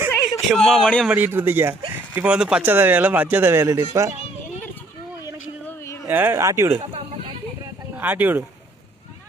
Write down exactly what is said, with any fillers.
எம்மா மணியம் பண்ணிட்டு இருந்தீங்க. இப்போ வந்து பச்சை வேலை மச்சதை வேலை. இப்போ ஆட்டி விடு ஆட்டி விடு.